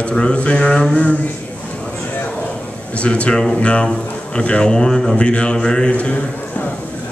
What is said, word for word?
Throw thing around there? Is it a terrible? No. Okay, I won. I beat Halle Berry too.